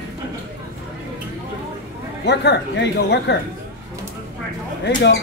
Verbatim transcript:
Work her. There you go. Work her. There you go.